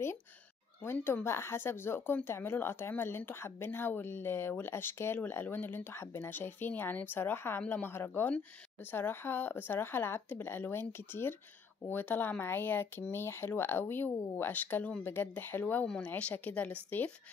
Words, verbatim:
وانتم بقى حسب ذوقكم تعملوا الاطعمه اللي انتوا حابينها والاشكال والالوان اللي انتوا حابينها. شايفين يعني بصراحه عامله مهرجان. بصراحه بصراحه لعبت بالالوان كتير وطلع معايا كميه حلوه قوي واشكالهم بجد حلوه ومنعشه كده للصيف.